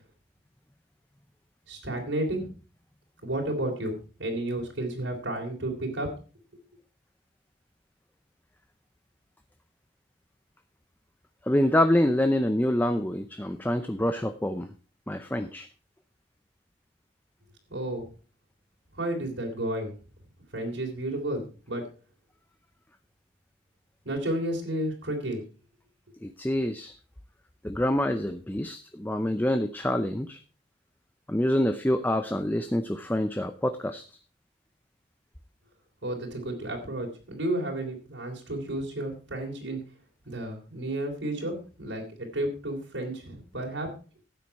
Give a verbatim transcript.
Stagnating? What about you? Any new skills you have trying to pick up? I've been dabbling in learning a new language. I'm trying to brush up on my French. Oh, how is that going? French is beautiful, but notoriously tricky. It is. The grammar is a beast, but I'm enjoying the challenge. I'm using a few apps and listening to French uh, podcasts. Oh, that's a good approach. Do you have any plans to use your French in the near future, like a trip to French, perhaps?